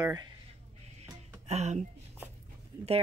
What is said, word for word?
Um, there